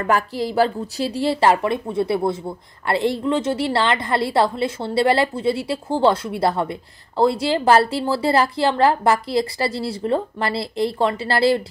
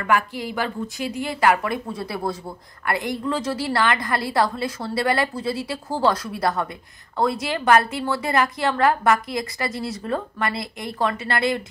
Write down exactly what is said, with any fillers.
বাকি এইবার গুছিয়ে দিয়ে তারপরে পুজোতে বসবো। আর এইগুলো যদি না ঢালি তাহলে সন্ধেবেলায় পুজো দিতে খুব অসুবিধা হবে। ওই যে বালতির মধ্যে রাখি আমরা বাকি এক্সট্রা জিনিসগুলো, মানে এই কন্টেনারে